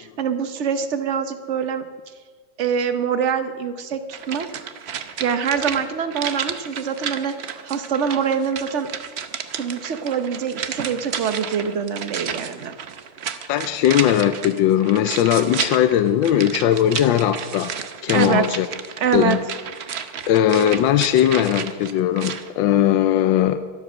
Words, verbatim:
Hani, bu süreçte birazcık, böyle, eee, moral yüksek tutmak, yani, her zamankinden daha önemli. Çünkü zaten, hani, hastanın moralinin zaten çok yüksek olabileceği, ikisi de yüksek olabileceği bir dönem değil, yani. Ben şeyi merak ediyorum. Mesela üç ay dedin değil mi? üç ay boyunca her hafta kemo Evet, alacak dedin. evet. Eee, ben şeyi merak ediyorum. Eee